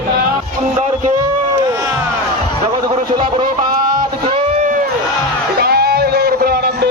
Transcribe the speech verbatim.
সুন্দর জগৎগুরু শিলা প্রভুপাদ